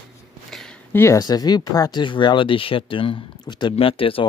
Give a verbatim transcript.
Yes, if you practice reality shifting with the methods or